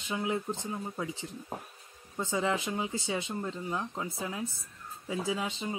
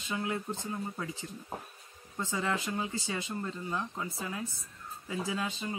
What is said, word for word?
സ്വരാക്ഷരങ്ങളെക്കുറിച്ച് നമ്മൾ പഠിച്ചിരുന്നു. അപ്പോൾ സ്വരാക്ഷരങ്ങൾക്ക് ശേഷം വരുന്ന കോൺസണൻസ് വ്യഞ്ജനാക്ഷരങ്ങൾ